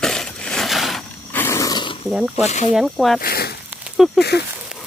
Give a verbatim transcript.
ขยันกวาดขยันกวาด